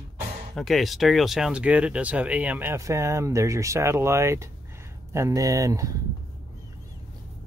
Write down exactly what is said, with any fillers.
Okay, stereo sounds good. It does have A M F M. There's your satellite. And then